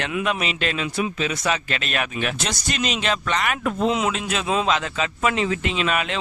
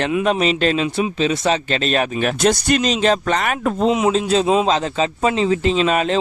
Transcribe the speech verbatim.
எந்த மெயின்டெனன்ஸும் பெருசா கிடையாதுங்க. ஜஸ்ட் நீங்க பிளான்ட் பூ முடிஞ்சதும் அதை கட் பண்ணி விட்டீங்கனாலே